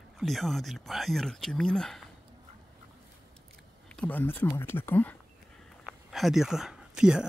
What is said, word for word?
لهذه البحيرة الجميلة. طبعا مثل ما قلت لكم حديقة فيها